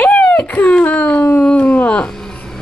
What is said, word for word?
Ew.